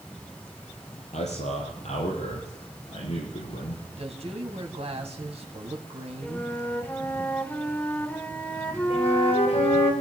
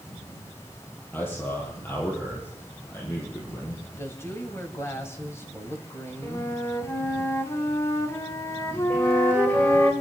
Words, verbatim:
I saw our Earth. I knew Goodwin. Does Julie wear glasses or look green?